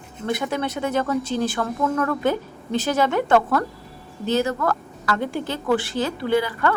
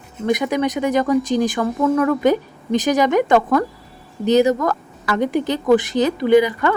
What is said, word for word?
মেশাতে মেশাতে যখন চিনি সম্পূর্ণরূপে মিশে যাবে তখন দিয়ে দেবো আগে থেকে কষিয়ে তুলে রাখা